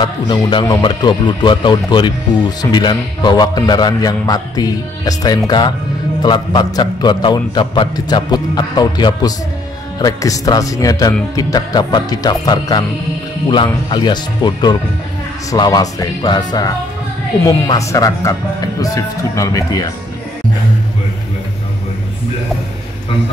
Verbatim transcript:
Undang-Undang Nomor dua puluh dua Tahun dua ribu sembilan bahwa kendaraan yang mati S T N K telat pajak dua tahun dapat dicabut atau dihapus registrasinya dan tidak dapat didaftarkan ulang alias bodor selawase, bahasa umum masyarakat, eksklusif Jurnal Media.